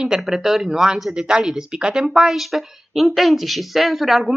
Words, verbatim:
interpretări, nuanțe, detalii despicate în paisprezece, intenții și sensuri, argumente